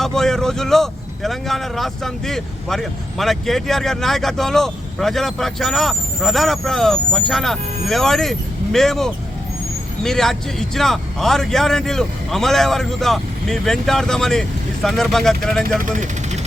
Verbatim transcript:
రాబోయే రోజుల్లో తెలంగాణ రాష్ట్రానికి మన కేటీఆర్ గారి నాయకత్వంలో ప్రజల పక్షాన ప్రధాన పక్షాన నిలబడి మేము మీరు ఇచ్చిన ఆరు గ్యారంటీలు అమలయ్యే వరకు మీ వెంటాడదామని ఈ సందర్భంగా తినడం జరుగుతుంది.